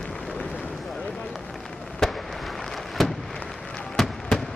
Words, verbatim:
(no speech)